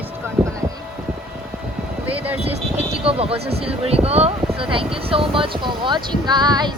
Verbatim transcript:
गर्नुको लागि वेदर चाहिँ यतिको भएको छ सिलगढीको so thank you so much for watching guys